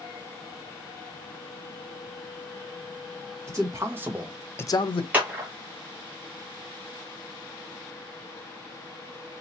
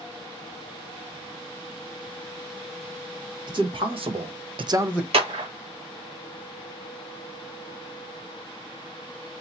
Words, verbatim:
It's impossible. It's out of the...